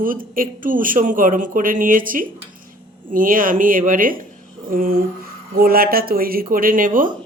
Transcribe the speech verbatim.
দুধ একটু উষম গরম করে নিয়েছি, নিয়ে আমি এবারে গোলাটা তৈরি করে নেব।